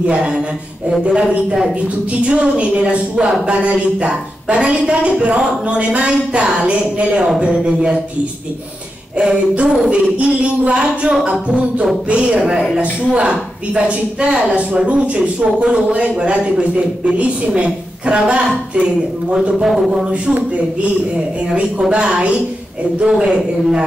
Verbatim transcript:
eh, della vita di tutti i giorni, nella sua banalità, banalità che però non è mai tale nelle opere degli artisti, eh, dove il linguaggio, appunto, per la sua vivacità, la sua luce, il suo colore, guardate queste bellissime cravatte molto poco conosciute di eh, Enrico Bai, eh, dove la